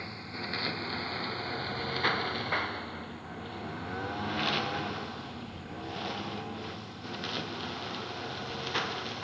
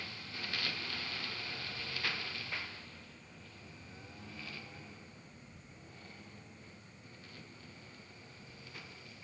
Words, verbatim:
(no speech)